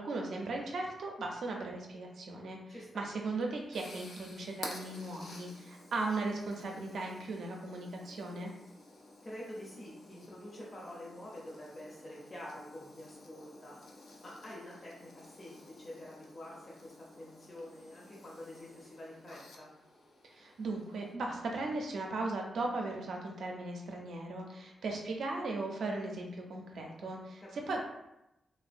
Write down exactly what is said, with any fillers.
Qualcuno sembra incerto, basta una breve spiegazione. Ci sta. Ma secondo te chi è che introduce termini nuovi? Ha una responsabilità in più nella comunicazione? Credo di sì, chi introduce parole nuove dovrebbe essere chiaro con chi ascolta, ma hai una tecnica semplice per abituarsi a questa attenzione, anche quando ad esempio si va di fretta? Dunque, basta prendersi una pausa dopo aver usato un termine straniero per spiegare o fare un esempio concreto. Se poi Capito?